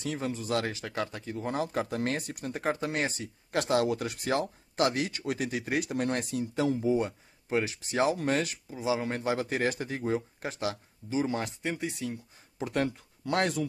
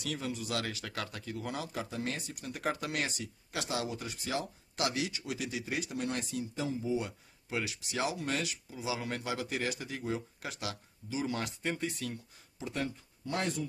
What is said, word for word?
Sim, vamos usar esta carta aqui do Ronaldo, carta Messi. Portanto, a carta Messi, cá está a outra especial. Tadic, oitenta e três, também não é assim tão boa para especial, mas provavelmente vai bater esta, digo eu. Cá está, Durmaz, setenta e cinco. Portanto, mais um